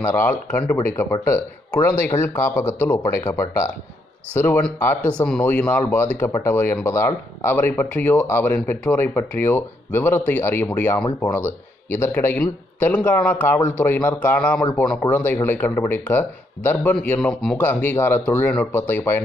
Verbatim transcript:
ால் கண்டுபிடிக்கப்பட்டு குழந்தைகள் காப்பகத்தில் ஒப்படைக்கப்பட்டார். சிறுவன் ஆட்டிசம் நோயினால் பாதிக்கப்பட்டவர் என்பதால் அவரை பற்றியோ அவரின் பெற்றோரை பற்றியோ விவரத்தை அறிய முடியாமல் போனது. இதற்கிடையில் தெலுங்கானா காவல்துறையினர் காணாமல் போன குழந்தைகளை கண்டுபிடிக்க தர்பன் என்னும் முக அங்கீகார தொழில்நுட்பத்தை பயன்